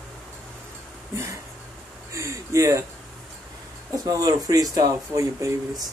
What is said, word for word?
Yeah, that's my little freestyle for you babies.